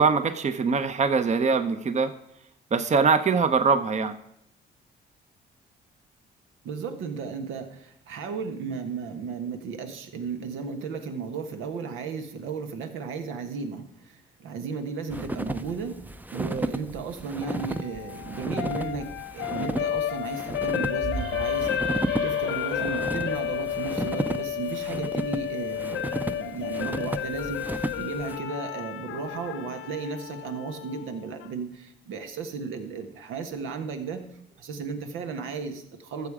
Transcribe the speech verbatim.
والله ما جاتش في دماغي حاجة زي دي قبل كده، بس أنا أكيد هاجرّبها يعني. بالضبط، أنت أنت حاول ما ما ما ما تيأسش، ال زي ما قُلت لك الموضوع في الأول عايز في الأول وفي الآخر عايز عزيمة، العزيمة دي لازم تبقى موجودة، وأنت أصلًا يعني آآ جميل منّك إن أنت أصلًا عايز تهتم بوزنك وعايز تفقد الوزن وتبني عضلات في نفس الوقت، بس ما فيش حاجة بتيجي آآ يعني مرّة واحدة، لازم تيجي لها كده آآ بالراحة، وهتلاقي نفسك. أنا واثق جدًا بال بال بإحساس ال ال الحماس اللي عندك ده، وإحساس إن أنت فعلًا عايز تتخلّص